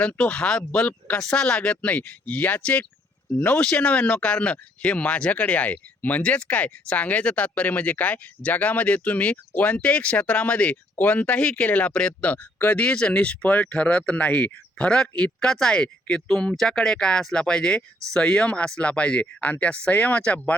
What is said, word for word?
परंतु हा बल्ब कसा लागत नाही याचे नऊशे नव्याण्णव कारणं हे माझ्याकडे आहे. म्हणजेच काय सांगायचं तात्पर्य म्हणजे काय, जगामध्ये तुम्ही कोणत्याही क्षेत्रामध्ये कोणताही केलेला प्रयत्न कधीच निष्फळ ठरत नाही. फरक इतकाच आहे की तुमच्याकडे काय असला पाहिजे, संयम असला पाहिजे आणि त्या संयमाच्या